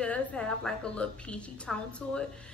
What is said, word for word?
It does have like a little peachy tone to it,